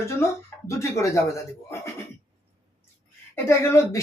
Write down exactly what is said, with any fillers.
জন্য দুটি করে জাবেদা দিব। এটা গেল